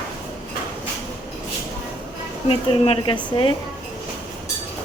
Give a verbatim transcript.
মিতুর মার কাছে